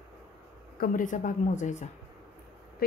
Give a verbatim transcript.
कमरेचा भाग मोजायचा.